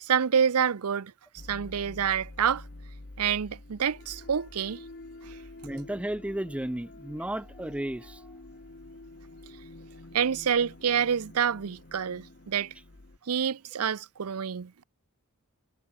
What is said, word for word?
Some days are good, some days are tough, and that's okay. Mental health is a journey, not a race. And self care is the vehicle that keeps us growing.